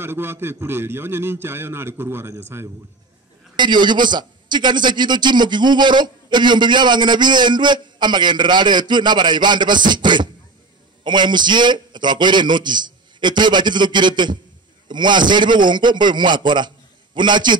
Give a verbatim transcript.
Alikuwa ke kureri onye nincha ayo na alikurwara Nyasaye buli. Erio gibosa chikanisa kido chimo kigugoro ebyombe byabange na birendwe amagendera aretwe nabarayi bande basikwe. Omwe musie atwakoire notice. Etwe bajite dokirete. Mwaseri bo wongo mbo mwakora. Bunachi